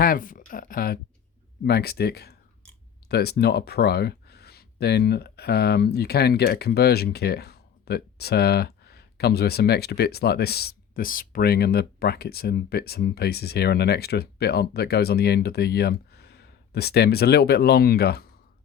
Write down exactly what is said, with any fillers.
have a mag stick that's not a pro, then um, you can get a conversion kit that uh, comes with some extra bits like this this spring and the brackets and bits and pieces here, and an extra bit on, that goes on the end of the um, the stem. It's a little bit longer